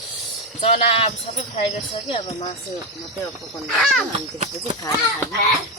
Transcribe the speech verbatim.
चना अब सबै फ्राई गरिसक्यो अब मासु मात्रै पकाउनु पर्छ अनि त्यसपछि खाना खाने